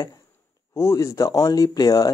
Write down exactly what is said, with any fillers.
who is the only player